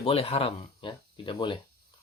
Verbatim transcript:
boleh haram, ya, tidak boleh.